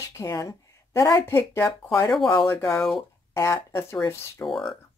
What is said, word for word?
can that I picked up quite a while ago at a thrift store.